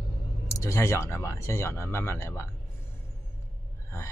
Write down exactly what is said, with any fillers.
就先想着吧，先想着慢慢来吧。